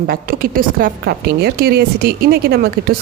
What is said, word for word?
back to Kittu's Craft Crafting Your Curiosity. இன்னைக்கு நம்ம Kittu's